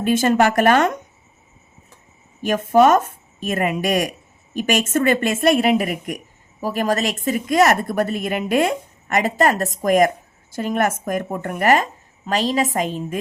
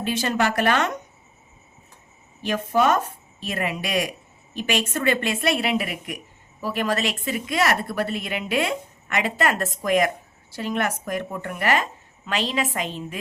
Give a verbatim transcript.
Division பார்க்கலாம். F of இரண்டு. இப்போ எக்ஸுடைய பிளேஸில் இரண்டு இருக்குது. ஓகே, முதல்ல எக்ஸ் இருக்குது, அதுக்கு பதில் இரண்டு, அடுத்து அந்த ஸ்கொயர். சரிங்களா, ஸ்கொயர் போட்டுருங்க. மைனஸ் ஐந்து